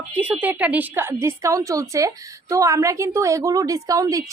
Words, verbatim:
কিছুতে একটা ডিসকাউন্ট চলছে, তো আমরা কিন্তু এগুলো ডিসকাউন্ট দিচ্ছি।